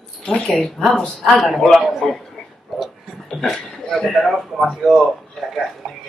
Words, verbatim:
Ok, vamos, Álvaro. Hola. Bueno, contaros cómo ha sido la creación de